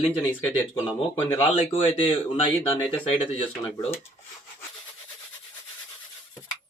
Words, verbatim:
నుంచి ఇసుక అయితే తెచ్చుకున్నాము. కొన్ని రాళ్ళు ఎక్కువ అయితే ఉన్నాయి, దాన్ని అయితే సైడ్ అయితే చేసుకున్నాం. ఇప్పుడు